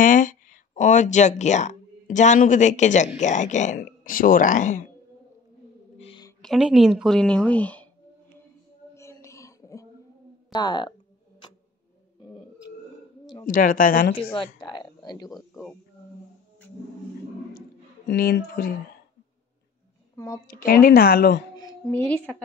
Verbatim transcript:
है और जग गया। जानू को देख के जग गया है, क्या सो रहा है। क्या नहीं, नींद पूरी नहीं हुई। डरता है जानू, नींद पूरी। कैंडी नहा लो। मेरी